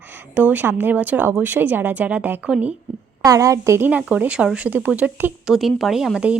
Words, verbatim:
তো সামনের বছর অবশ্যই যারা যারা দেখোনি তারা আর দেরি না করে সরস্বতী পুজোর ঠিক দুদিন পরেই আমাদের এই